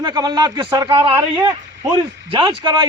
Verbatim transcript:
कमलनाथ की सरकार आ रही है, पूरी जांच करवाई